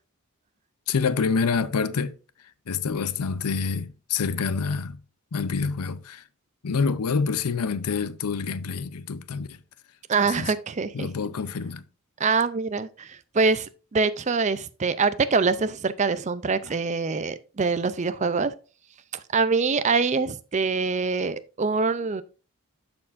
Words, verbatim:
Sí, la primera parte está bastante cercana al videojuego. No lo he jugado, pero sí me aventé todo el gameplay en YouTube también. Ah, Entonces, lo ok. puedo confirmar. Ah, mira. Pues, de hecho, este, ahorita que hablaste acerca de soundtracks eh, de los videojuegos, a mí hay este un